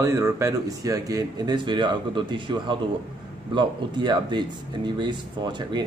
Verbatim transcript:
The repair loop is here again. In this video, I'm going to teach you how to block O T A updates and erase for check rate